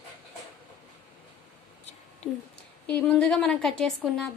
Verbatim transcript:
ఈ ముందుగా మనం కట్ చేసుకున్న